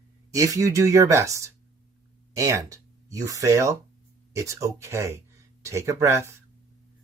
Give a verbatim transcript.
If you do your best and you fail, it's okay. Take a breath.